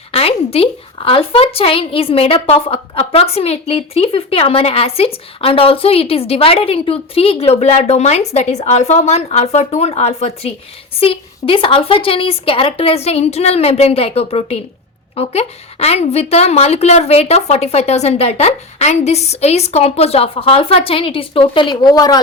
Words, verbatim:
And the alpha chain is made up of approximately three hundred fifty amino acids, and also it is divided into three globular domains, that is alpha one, alpha two and alpha three. See, this alpha chain is characterized by internal membrane glycoprotein, okay, and with a molecular weight of forty-five thousand Dalton, and this is composed of alpha chain. It is totally overall